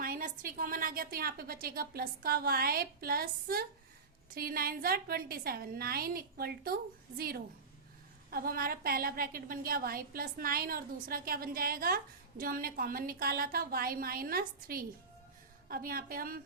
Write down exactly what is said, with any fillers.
Minus three common आ गया तो यहाँ पे बचेगा प्लस का वाई प्लस थ्री नाइन ज़ा twenty seven, nine equal to zero. अब हमारा पहला ब्रैकेट बन गया y प्लस नाइन और दूसरा क्या बन जाएगा जो हमने कॉमन निकाला था y माइनस थ्री। अब यहाँ पे हम